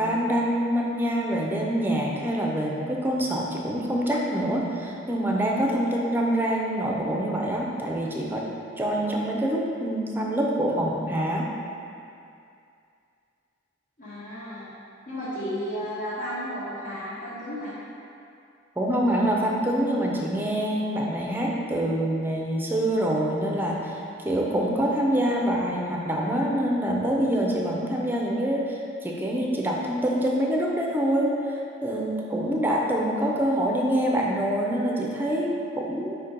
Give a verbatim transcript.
Anh đang manh nha về đêm nhạc hay là về một cái concert chị cũng không chắc nữa, nhưng mà đang có thông tin râm ran nội bộ như vậy á, tại vì chị có join trong mấy cái group fan club của Hoàng Ngọc Hà. À, nhưng mà chị ờ, là fan của Hồ Ngọc Hà, fan cứng hả? Cũng không hẳn là fan cứng nhưng mà chị nghe bạn này hát từ ngày xưa rồi nên là kiểu cũng có tham gia vài hoạt động á, nên là tới bây giờ chị vẫn tham gia những cái, chị kiểu như chị đọc thông tin trên mấy cái group đấy thôi. Ừ, cũng đã từng có cơ hội đi nghe bạn rồi nên là chị thấy cũng